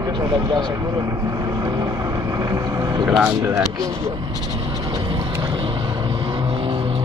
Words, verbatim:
Grande, vecchio.